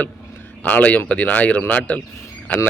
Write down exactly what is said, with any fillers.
ஆலயம் பதினாயிரம் நாட்டல் அன்னை